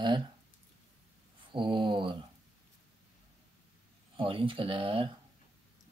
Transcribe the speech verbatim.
colour four, orange colour